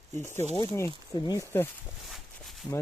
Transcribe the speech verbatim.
І сьогодні це місце